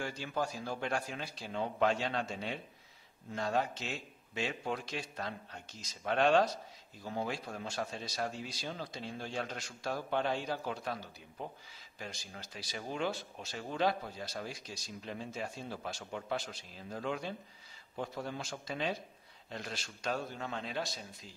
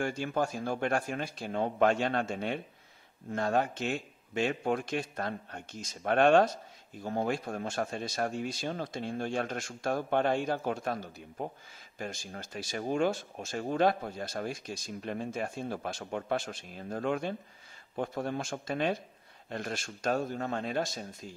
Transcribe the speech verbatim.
de tiempo haciendo operaciones que no vayan a tener nada que ver porque están aquí separadas y como veis podemos hacer esa división obteniendo ya el resultado para ir acortando tiempo. Pero si no estáis seguros o seguras, pues ya sabéis que simplemente haciendo paso por paso, siguiendo el orden, pues podemos obtener el resultado de una manera sencilla.